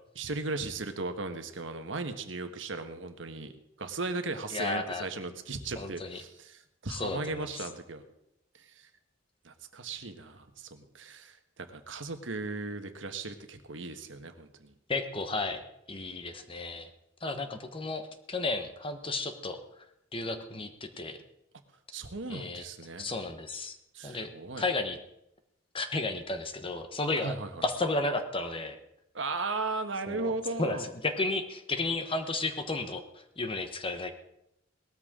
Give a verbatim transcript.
一人暮らしすると分かるんですけど、あの毎日入浴したらもう本当にガス代だけではっせんえんって最初の月いっちゃって、たまげました、あの時は。懐かしいな。そう。だから家族で暮らしてるって結構いいですよね、本当に。結構、はい、いいですね。ただなんか僕も去年半年ちょっと留学に行ってて、そうなんですね。そうなんです。なので、海外に、海外に行ったんですけど、その時はバスタブがなかったので、ああ、なるほど。そうなんですよ。逆に、逆に半年ほとんど湯船に浸かれない